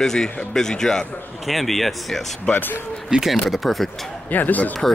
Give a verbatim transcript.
busy, a busy job. It can be, yes. Yes, but you came for the perfect. Yeah, this the is perfect.